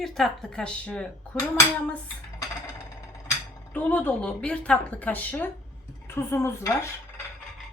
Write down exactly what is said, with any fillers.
bir tatlı kaşığı kuru mayamız, dolu dolu bir tatlı kaşığı tuzumuz var.